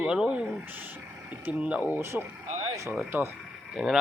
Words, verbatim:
Ano yung itim na usok. So ito, tingnan natin.